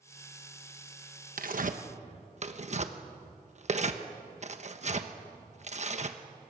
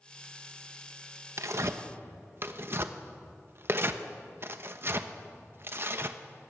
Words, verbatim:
(no speech)